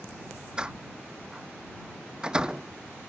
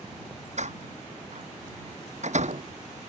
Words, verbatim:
(no speech)